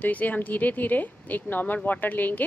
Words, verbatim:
तो इसे हम धीरे धीरे एक नॉर्मल वाटर लेंगे